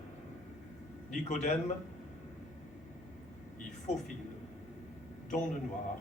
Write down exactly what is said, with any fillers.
Nicodème, il faufile dans le noir.